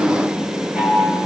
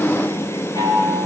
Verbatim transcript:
(no speech)